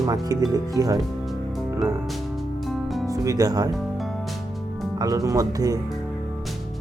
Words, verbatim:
মাখিয়ে দিলে কি হয় না সুবিধা হয়, আলুর মধ্যে